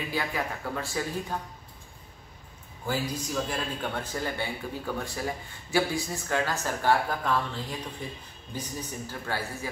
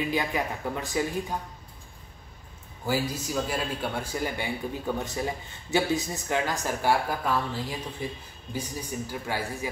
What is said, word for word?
India क्या था, commercial ही था। ओ एन जी सी वगैरह भी कमर्शियल है, बैंक भी कमर्शियल है। जब बिजनेस करना सरकार का काम नहीं है तो फिर बिजनेस इंटरप्राइजेज या